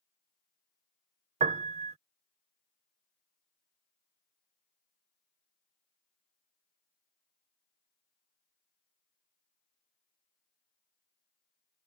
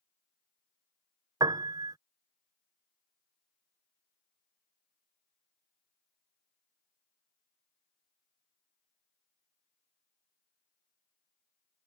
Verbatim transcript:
(no speech)